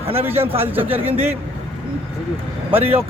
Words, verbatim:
ఘన విజయం సాధించడం జరిగింది. మరి యొక్క